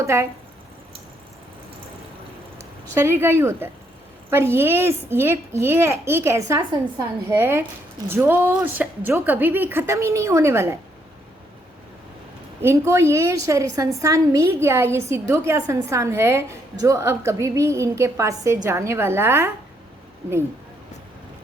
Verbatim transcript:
होता है, शरीर का ही होता है। पर ये ये ये एक ऐसा संस्थान है जो जो कभी भी ख़त्म ही नहीं होने वाला है। इनको ये शरीर संस्थान मिल गया, ये सिद्धों क्या संस्थान है जो अब कभी भी इनके पास से जाने वाला नहीं।